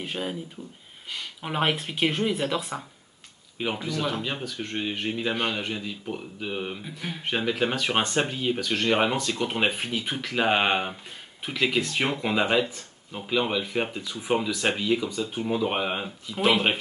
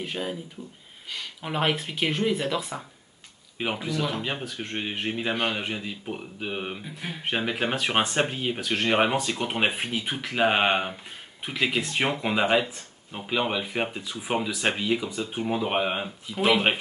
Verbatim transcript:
les jeunes et tout. On leur a expliqué le jeu, ils adorent ça. Et en plus, donc, ça voilà. tombe bien parce que j'ai mis la main, là, je viens de, de, je viens de mettre la main sur un sablier. Parce que généralement, c'est quand on a fini toute la, toutes les questions qu'on arrête. Donc là, on va le faire peut-être sous forme de sablier, comme ça tout le monde aura un petit oui. temps de réflexion.